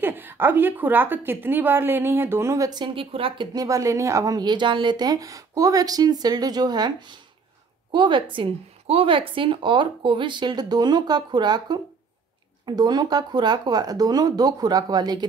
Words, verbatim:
ठीक है। अब ये खुराक कितनी बार लेनी है, दोनों वैक्सीन की खुराक कितनी बार लेनी है, अब हम ये जान लेते हैं। कोवैक्सीन शील्ड जो है, कोवैक्सीन कोवैक्सीन और कोविशील्ड दोनों का खुराक दोनों का खुराक दोनों दो खुराक वाले की